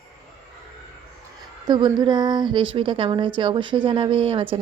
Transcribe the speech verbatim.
তো বন্ধুরা রেসিপিটা কেমন হয়েছে অবশ্যই জানাবে। আমার চ্যানেল